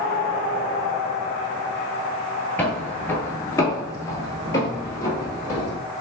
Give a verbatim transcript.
(no speech)